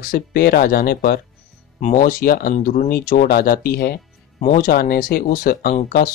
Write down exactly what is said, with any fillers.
से पैर आ जाने पर मोच या अंदरूनी चोट आ जाती है। मोच आने से उस अंग का